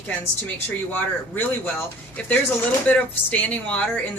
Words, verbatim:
weekends to make sure you water it really well. If there's a little bit of standing water in